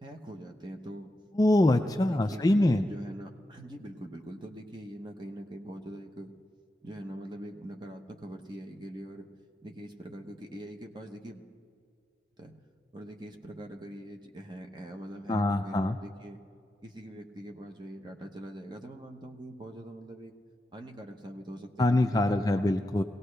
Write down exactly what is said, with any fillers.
Hack हो जाते हैं। तो ओह! अ, अच्छा, देखिए सही में? जो है ना जी, बिल्कुल, बिल्कुल। तो देखिए ये ना कहीं न कहीं बहुत ज़्यादा एक जो है ना मतलब एक नकारात्मक खबर थी एआई के लिए। और देखिए इस प्रकार क्योंकि एआई के पास देखिए होता है। और देखिए इस प्रकार अगर ये च है अ, मतलब हैक हो हाँ, गया हाँ। और देखिए किसी भी व्यक्ति के पास जो है ये डाटा चला जाएगा, तो मैं मानता हूँ कि ये बहुत ज़्यादा मतलब एक हानिकारक साबित हो सकता है। क्योंकि देखिए हानिकारक है, अगर बिल्कुल।